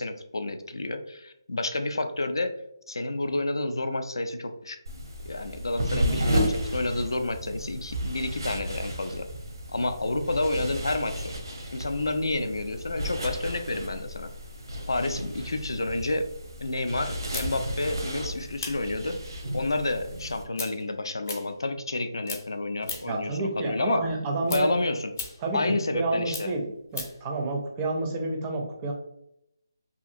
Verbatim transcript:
senin futbolunu etkiliyor. Başka bir faktör de senin burada oynadığın zor maç sayısı çok düşük. Yani Galatasaray'ın oynadığı zor maç sayısı bir iki tane de en fazla. Ama Avrupa'da oynadığın her maç zor. Şimdi sen bunları niye yenemiyor diyorsun? Yani çok basit örnek vereyim ben de sana. Paris iki üç sezon önce Neymar, Mbappe, Messi üçlüsüyle oynuyordu. Onlar da Şampiyonlar Ligi'nde başarılı olamadı. Tabii ki çeyrek final, yarı final oynuyor, oynuyorsun o kadroyla ama yani kupayı alamıyorsun. Tabii aynı sebepten işte. Değil. Yok, tamam ama kupayı alma sebebi tamam kupayı